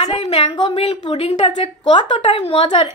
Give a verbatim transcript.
আর এই mango milk পুডিংটা যে কতটাই মজার।